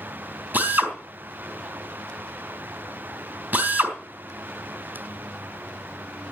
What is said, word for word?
(no speech)